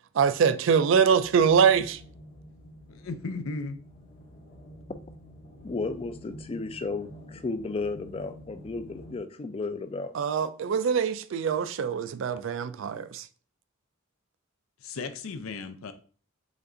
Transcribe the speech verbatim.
I said too little, too late. What was the T V show True Blood about? Or Blue Blood? Yeah, True Blood about. Uh, it was an H B O show. It was about vampires. Sexy vampire.